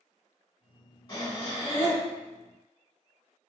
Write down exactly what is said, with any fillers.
(no speech)